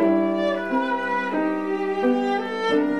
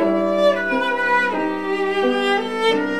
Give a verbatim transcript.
(no speech)